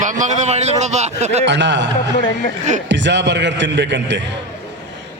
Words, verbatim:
ಅಣ್ಣ pizza burger ತಿನ್ಬೇಕಂತೆ.